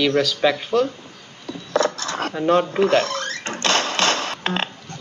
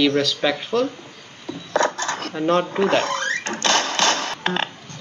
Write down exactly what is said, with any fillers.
be respectful and not do that.